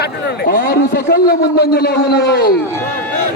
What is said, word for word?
ఆరు సెకండ్ల ముందంజలో ఉన్నవి.